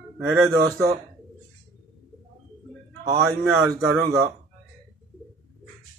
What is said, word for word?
मेरे दोस्तों, आज मैं अर्ज करूँगा